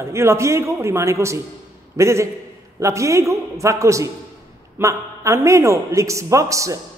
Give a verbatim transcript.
Io la piego, rimane così. Vedete? La piego, fa così. Ma almeno l'Xbox